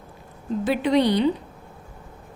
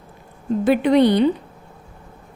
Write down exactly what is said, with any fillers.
between